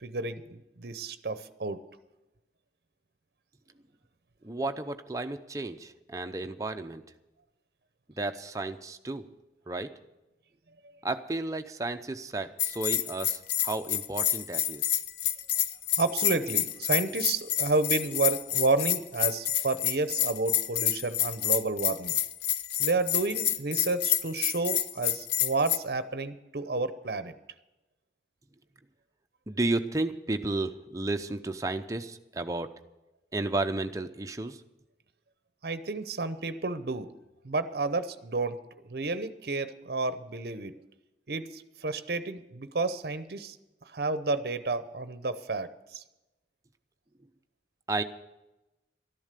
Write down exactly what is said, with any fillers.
figuring this stuff out. What about climate change and the environment? That's science too, right? I feel like science is sa- showing us how important that is. Absolutely. Scientists have been war- warning us for years about pollution and global warming. They are doing research to show us what's happening to our planet. Do you think people listen to scientists about environmental issues? I think some people do, but others don't really care or believe it. It's frustrating because scientists have the data and the facts. I